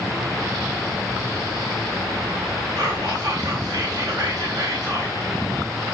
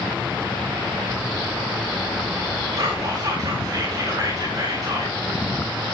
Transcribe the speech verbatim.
There was a graffiti painted painter.